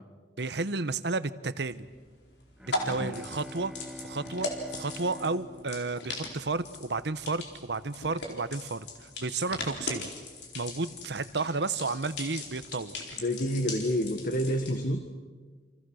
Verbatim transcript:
بيحل المسألة بالتتالي بالتوالي، خطوة خطوة خطوة، أو آه بيحط فرد وبعدين فرد وبعدين فرد وبعدين فرد، بيتصرف كوكسين موجود في حتة واحدة بس وعمال بإيه بيتطور. دقيقة دقيقة قلت لي ده اسمه شنو؟